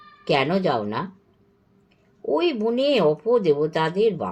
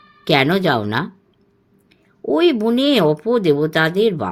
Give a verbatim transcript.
কেন যাও না? ওই বনে অপদেবতাদের